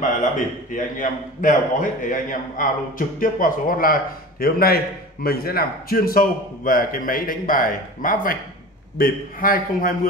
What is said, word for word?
mà là bịp thì anh em đều có hết, để anh em alo trực tiếp qua số hotline. Thì hôm nay mình sẽ làm chuyên sâu về cái máy đánh bài mã vạch bịp hai không hai không